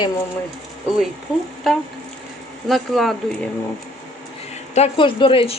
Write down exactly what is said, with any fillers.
Ми липу, так, накладуємо. Також, до речі,